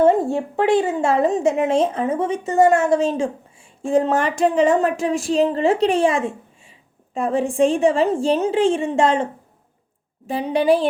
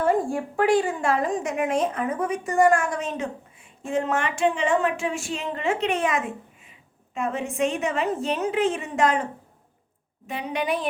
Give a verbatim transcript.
அவன் எப்படி இருந்தாலும் தண்டனை அனுபவித்துதான் ஆக வேண்டும். இதில் மாற்றங்களோ மற்ற விஷயங்களோ கிடையாது. தவறு செய்தவன் என்று இருந்தாலும் தண்டனை